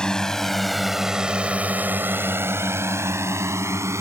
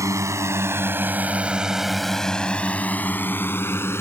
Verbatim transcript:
(no speech)